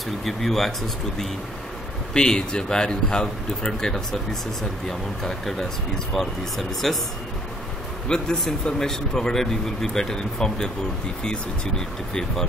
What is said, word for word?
will give you access to the page where you have different kind of services and the amount collected as fees for these services. With this information provided, you will be better informed about the fees which you need to pay for